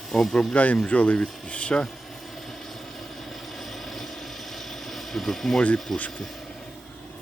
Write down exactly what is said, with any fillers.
Обробляємо бджоли від кліща за допомогою пушки.